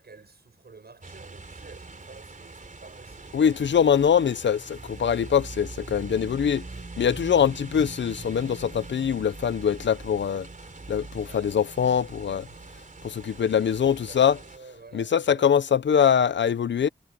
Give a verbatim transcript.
qu'elle souffre le martyr, mais tu sais, c'est pas facile. Oui, toujours maintenant, mais ça, ça comparé à l'époque, c'est, ça a quand même bien évolué. Mais il y a toujours un petit peu, ce, même dans certains pays, où la femme doit être là pour, euh, là, pour faire des enfants, pour, euh, pour s'occuper de la maison, tout ça. Mais ça, ça commence un peu à, à évoluer.